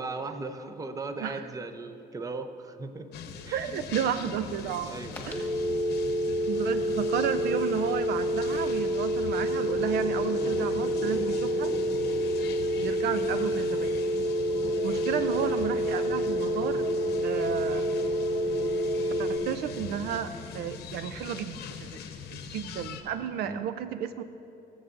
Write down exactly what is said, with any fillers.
بقى واحدة في الموضوع ده قاعد زي كده اهو لوحده كده اهو بس فقرر في يوم ان هو يبعت لها ويتواصل معاها ويقول لها يعني اول ما ترجع مصر لازم يشوفها يرجعوا يتقابلوا زي زمان. المشكلة ان هو لما راح يقابلها في المطار اكتشف انها آه، يعني حلوة جدا جدا قبل ما هو كاتب اسمه